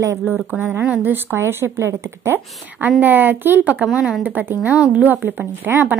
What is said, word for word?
எவ்வளோ இருக்கணும். அதனால் வந்து ஸ்கொயர் ஷேப்பில் எடுத்துக்கிட்டு அந்த கீழ் பக்கமாக நான் வந்து பார்த்திங்கன்னா க்ளூ அப்ளை பண்ணிக்கிறேன். அப்போ